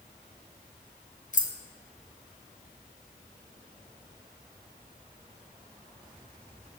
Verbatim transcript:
(no speech)